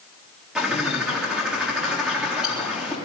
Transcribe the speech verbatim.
(no speech)